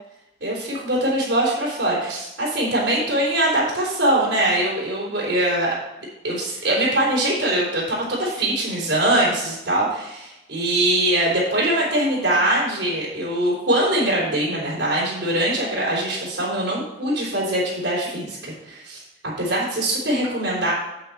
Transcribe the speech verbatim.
Eu fico botando os blocos pra fora. Assim, também tô em adaptação, né? Eu, eu, eu, eu, eu me planejei, toda, eu, eu tava toda fitness antes e tal. E eh, depois da maternidade, eu, quando engravidei, na verdade, durante a, gra- a gestação, eu não pude fazer atividade física. Apesar de ser super recomendado